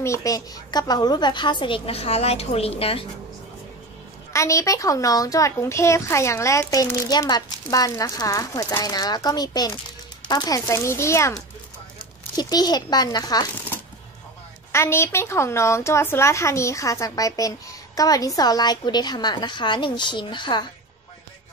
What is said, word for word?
มีเป็นกระเป๋ารูปแบบผ้าสเด็กนะคะลายโทรินะอันนี้เป็นของน้องจังหวัดกรุงเทพค่ะอย่างแรกเป็นมีเดียมบัตบันนะคะหัวใจนะแล้วก็มีเป็นบางแผ่นไซส์มีเดียมคิตตี้เฮดบันนะคะอันนี้เป็นของน้องจังหวัดสุราษฎร์ธานีค่ะจากไปเป็นกระเป๋าดินสอลายกูเดทามะนะคะหนึ่งชิ้นค่ะ